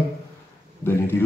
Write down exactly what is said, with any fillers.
del Instituto